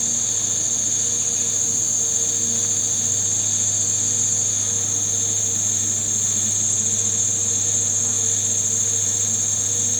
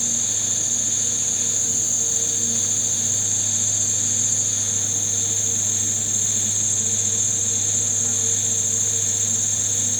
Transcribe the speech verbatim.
(no speech)